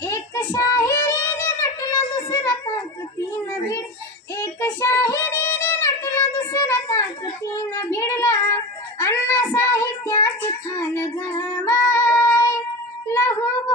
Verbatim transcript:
एक शाहिरीने नटला दुसरा ताकतीन भिड, एक शाहिरीने नटला दुसरा ताकतीन भिडला, अण्णा साहित्याचे खान ग माय लहू